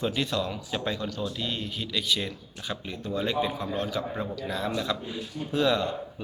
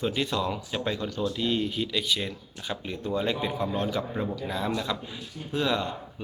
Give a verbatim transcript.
ส่วนที่สองจะไปคอนโทรลที่ Heat Exchange นะครับหรือตัวเลขเปลี่ยนความร้อนกับระบบน้ำนะครับเพื่อ